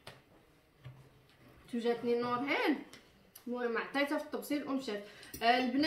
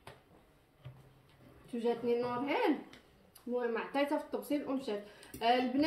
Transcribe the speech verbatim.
جاتني النور هان. المهم عطيتها في الطبسيل ومشات. البنات